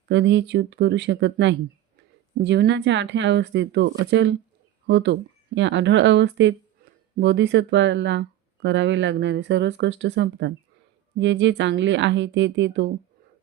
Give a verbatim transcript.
कधीही च्यूत करू शकत नाही. जीवनाच्या आठव्या अवस्थेत तो अचल होतो. या अढळ अवस्थेत बोधिसत्वाला करावे लागणारे सर्वच कष्ट संपतात. जे जे चांगले आहे ते ते तो